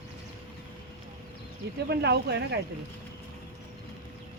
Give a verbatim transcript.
इथे पण लावू काय ना काहीतरी.